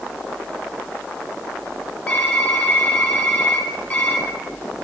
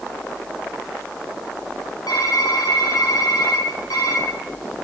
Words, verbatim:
(no speech)